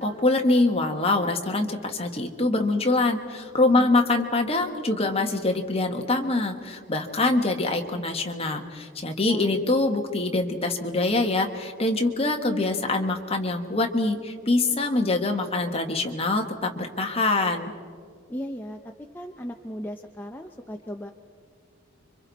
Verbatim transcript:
populer nih walau restoran cepat saji itu bermunculan. Rumah makan Padang juga masih jadi pilihan utama, bahkan jadi ikon nasional. Jadi ini tuh bukti identitas budaya ya, dan juga kebiasaan makan yang kuat nih bisa menjaga makanan tradisional tetap bertahan. Iya ya, tapi kan anak muda sekarang suka coba